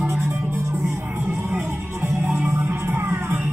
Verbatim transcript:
(no speech)